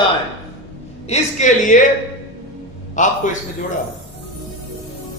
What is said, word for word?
इसके लिए आपको इसमें जोड़ा।